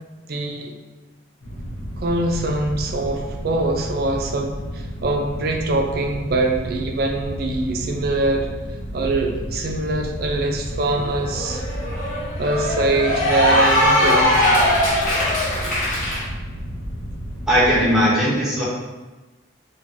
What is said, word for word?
The colosseums of Paus was a, a breathtaking, but even the similar, uh, similar uh, less famous uh, site were I can imagine it's